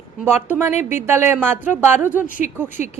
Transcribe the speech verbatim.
বর্তমানে বিদ্যালয়ে মাত্র বারো জন শিক্ষক শিক্ষিকা